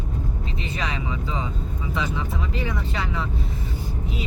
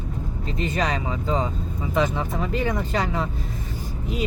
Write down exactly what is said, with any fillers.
Під'їжджаємо до вантажного автомобіля навчального. І